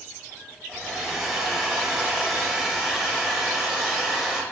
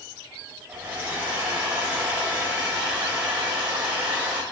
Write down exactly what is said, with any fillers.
(no speech)